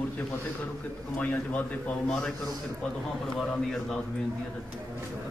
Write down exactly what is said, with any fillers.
मोर्चे फतेह करो कि कमाइयां च वाधे पाओ। महाराज करो किरपा दोहां परिवारां दी अरदास बेनती है।